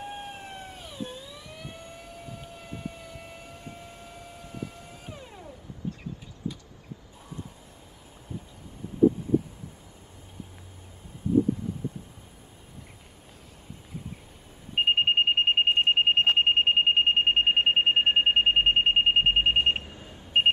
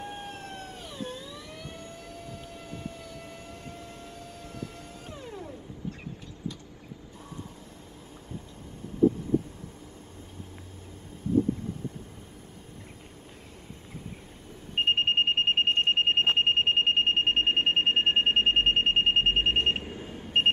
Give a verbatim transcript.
(no speech)